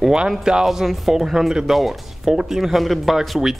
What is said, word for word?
one thousand four hundred dollars, fourteen hundred bucks with